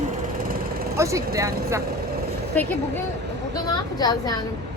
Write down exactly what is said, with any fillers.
O şekilde yani güzel. Peki bugün burada ne yapacağız yani?